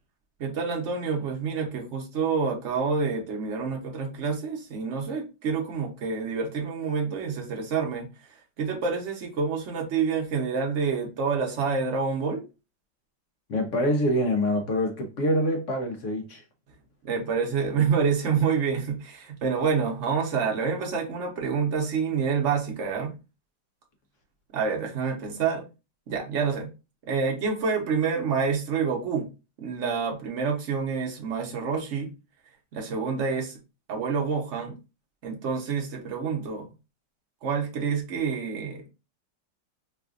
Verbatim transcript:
¿Qué tal, Antonio? Pues mira que justo acabo de terminar unas que otras clases y no sé, quiero como que divertirme un momento y desestresarme. ¿Qué te parece si comemos una tibia en general de toda la saga de Dragon Ball? Me parece bien, hermano, pero el que pierde paga el ceviche. Me parece, me parece muy bien. Pero bueno, vamos a darle. Voy a empezar con una pregunta así, nivel básica, ¿ya? A ver, déjame pensar. Ya, ya lo sé. Eh, ¿quién fue el primer maestro de Goku? La primera opción es Maestro Roshi, la segunda es Abuelo Gohan. Entonces te pregunto, ¿cuál crees que,